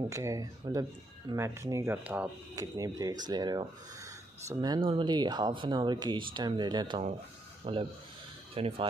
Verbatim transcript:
Okay okay, मतलब matter नहीं करता आप कितनी ब्रेक्स ले रहे हो। सो so, मैं नॉर्मली हाफ एन आवर की ईच टाइम ले लेता हूँ, मतलब ट्वेंटी फाइव